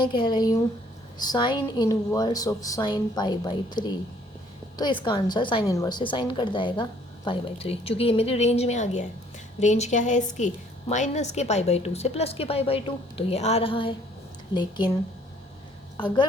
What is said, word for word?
मैं कह रही हूँ sine inverse of sine pi by three, तो इसका आंसर साइन इनवर्स से साइन कट जाएगा पाई बाई थ्री, क्योंकि ये मेरी रेंज में आ गया है। रेंज क्या है इसकी, माइनस के पाई बाई टू से प्लस के पाई बाई टू, तो ये आ रहा है। लेकिन अगर